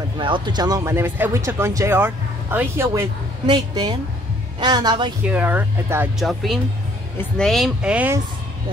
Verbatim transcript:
To my auto channel, my name is Edwin Chacon J R. I'm here with Nathan, and over here at the jumping. His name is